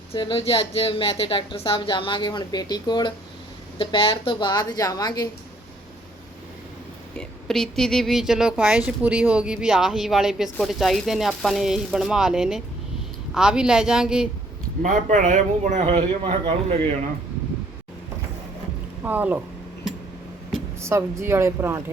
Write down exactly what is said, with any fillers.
ਚਲੋ ਜੀ, ਅੱਜ ਮੈਂ ਤੇ ਡਾਕਟਰ ਸਾਹਿਬ ਜਾਵਾਂਗੇ ਹੁਣ ਬੇਟੀ ਕੋਲ, ਦੁਪਹਿਰ ਤੋਂ ਬਾਅਦ ਜਾਵਾਂਗੇ। ਪ੍ਰੀਤੀ ਦੀ ਵੀ ਚਲੋ ਖੁਆਇਸ਼ ਪੂਰੀ ਹੋ ਗਈ ਵੀ ਆਹੀ ਵਾਲੇ ਬਿਸਕੁਟ ਚਾਹੀਦੇ ਨੇ, ਆਪਾਂ ਨੇ ਇਹੀ ਬਣਵਾ ਲਏ ਨੇ, ਆ ਵੀ ਲੈ ਜਾਾਂਗੇ। ਮੈਂ ਭੈੜਾ ਜਿਹਾ ਮੂੰਹ ਬਣਿਆ ਹੋਇਆ ਸੀ, ਮੈਂ ਕਾਹਨੂੰ ਲੈ ਕੇ ਜਾਣਾ। ਆ ਲਓ ਸਬਜ਼ੀ ਵਾਲੇ ਪਰਾਂਠੇ।